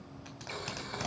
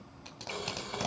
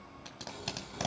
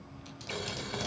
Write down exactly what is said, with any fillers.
(no speech)